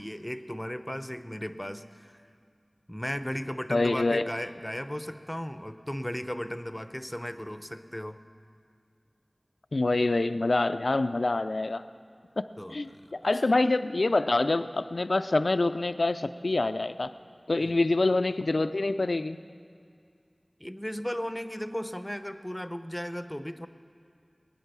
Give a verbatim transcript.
ये एक तुम्हारे पास एक मेरे पास। मैं घड़ी का बटन दबा वही के वही। गाय गायब हो सकता हूँ और तुम घड़ी का बटन दबा के समय को रोक सकते हो। वही वही मजा आ यार, मजा आ जाएगा। तो अरे तो भाई जब ये बताओ, जब अपने पास समय रोकने का शक्ति आ जाएगा तो इनविजिबल होने की जरूरत ही नहीं पड़ेगी। इनविजिबल होने की, देखो समय अगर पूरा रुक जाएगा तो भी थोड़ा